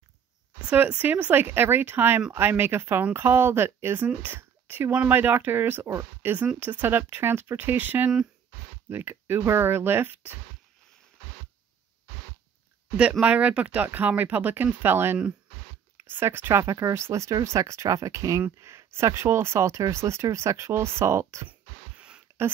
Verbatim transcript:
So it seems like every time I make a phone call that isn't to one of my doctors or isn't to set up transportation, like Uber or Lyft, that my redbook dot com Republican felon, sex trafficker, solicitor of sex trafficking, sexual assaulter, solicitor of sexual assault,